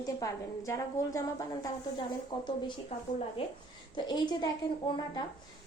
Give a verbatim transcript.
নিতে পারবেন। যারা গোল জামা বানান তারা তো জানেন কত বেশি কাপড় লাগে। তো এই যে দেখেন ওড়নাটা,